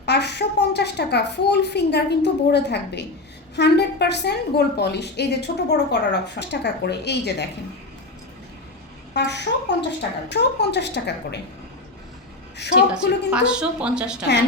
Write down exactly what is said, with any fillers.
পাঁচশো পঞ্চাশ টাকা, ফুল ফিঙ্গার কিন্তু ভরে থাকবে, হান্ড্রেড পার্সেন্ট গোল্ড পলিশ। এই যে ছোট বড় করার অপশন টাকা করে, এই যে দেখেন পাঁচশো পঞ্চাশ টাকা, সব পঞ্চাশ টাকা করে সবগুলো কিন্তু পাঁচশো পঞ্চাশ টাকা।